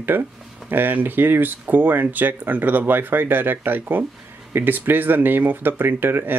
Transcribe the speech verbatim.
and here you go and check under the Wi-Fi direct icon. It displays the name of the printer